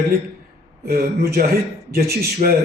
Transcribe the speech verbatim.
e, mücahit geçiş ve